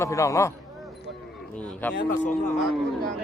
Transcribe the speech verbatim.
พี่น้องเนาะนี่ครับ